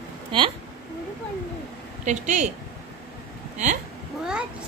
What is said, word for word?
हैं टेस्टी हैं।